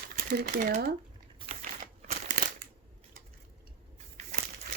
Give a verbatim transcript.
드릴게요.